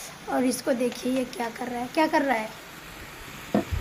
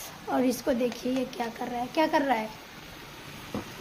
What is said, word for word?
और इसको देखिए ये क्या कर रहा है, क्या कर रहा है।